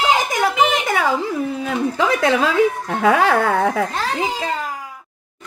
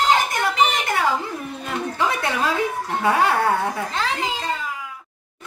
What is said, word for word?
Cómetelo, cómetelo. Mm, cómetelo, mami. Ajá. Rico.